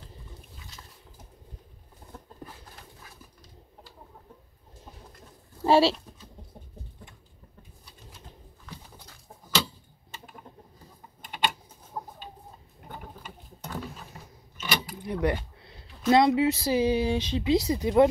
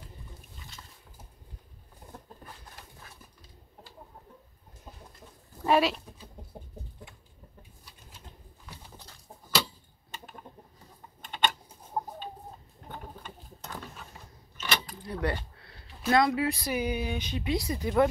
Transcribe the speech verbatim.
Allez. Eh ben, Nimbus et Chippy, c'était pas